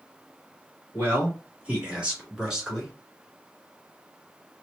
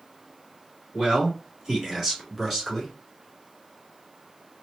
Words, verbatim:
Well? He asked brusquely.